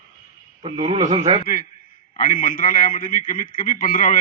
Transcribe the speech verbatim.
पण नूरुल हसन साहेब आणि मंत्रालयामध्ये मी कमीत कमी पंधरा वेळा